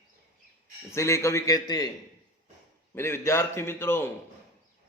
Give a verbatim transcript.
इसीलिए कवि कहते हैं, मेरे विद्यार्थी मित्रों,